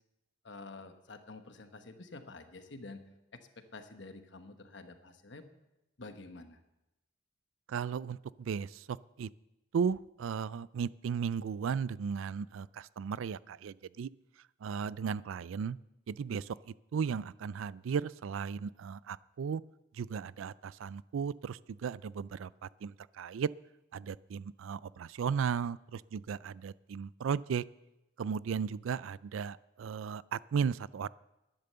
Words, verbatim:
eee, saat kamu presentasi itu siapa aja sih dan ekspektasi dari kamu terhadap hasilnya bagaimana? Kalau untuk besok itu, eee, meeting mingguan dengan, eee, customer ya, Kak, ya. Jadi, eee, dengan klien. Jadi besok itu yang akan hadir selain, eee, aku, juga ada atasanku, terus juga ada beberapa tim terkait, ada tim, eee, operasional, terus juga ada tim project, kemudian juga ada, eee, admin satu or